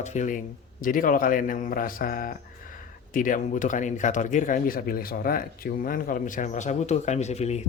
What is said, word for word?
feeling. Jadi kalau kalian yang merasa tidak membutuhkan indikator gear, kalian bisa pilih Sora. Cuman kalau misalnya merasa butuh, kalian bisa pilih